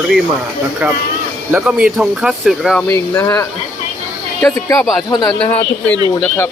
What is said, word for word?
รีมานะครับแล้วก็มีทงคัตสึราเมงนะฮะแค่สิบเก้าบาทเท่านั้นนะฮะทุกเมนูนะครับ